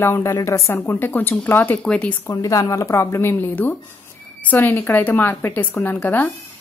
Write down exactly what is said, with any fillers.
ఇలా ఉండాలి డ్రెస్ అనుకుంటే కొంచెం క్లాత్ ఎక్కువే తీసుకోండి, దానివల్ల ప్రాబ్లం ఏం లేదు. సో నేను ఇక్కడైతే మార్క్ పెట్టేసుకున్నాను కదా.